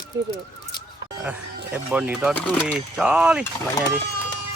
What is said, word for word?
Em bò nỉ đó đu đi chó đi mà nhà đi